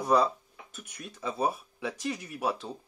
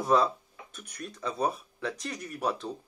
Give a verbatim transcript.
On va tout de suite avoir la tige du vibrato